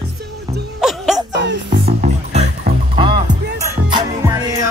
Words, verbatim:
So adorable.